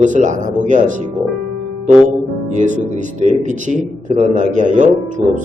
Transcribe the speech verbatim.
그것을 알아보게 하시고 또 예수 그리스도의 빛이 드러나게 하여 주옵소서.